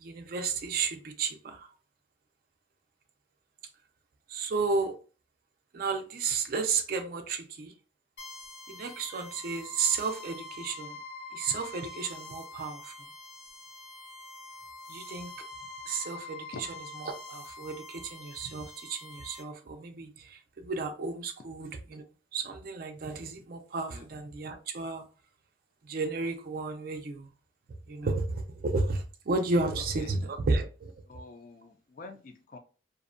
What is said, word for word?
university should be cheaper. So now this let's get more tricky. The next one says self-education. Is self-education more powerful? Do you think self-education is more powerful? Educating yourself, teaching yourself, or maybe people that are homeschooled, you know, something like that. Is it more powerful than the actual generic one where you, you know, what do you have to say to that? Okay. So when it comes